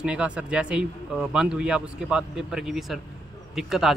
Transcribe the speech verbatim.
ने कहा सर जैसे ही बंद हुई आप उसके बाद पेपर की भी सर दिक्कत आ